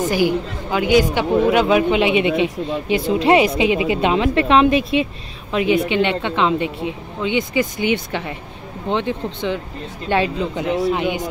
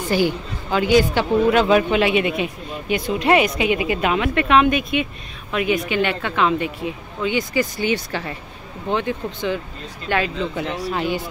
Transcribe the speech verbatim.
सही। और ये इसका पूरा वर्क वाला, ये देखें ये सूट है इसका, ये देखिए दामन पे काम देखिए और ये इसके नेक का काम देखिए और ये इसके स्लीव्स का है, बहुत ही खूबसूरत लाइट ब्लू कलर। हाँ ये